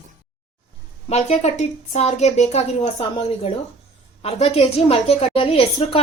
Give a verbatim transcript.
ಮೊಳಕೆ ಕಟ್ಟಿದ ಸಾರಿಗೆ ಬೇಕಾಗಿರುವ ಸಾಮಗ್ರಿಗಳು: ಅರ್ಧ ಕೆ ಜಿ ಮೊಳಕೆ ಕಟ್ಟಲ್ಲಿ ಹೆಸರು ಕಾಳು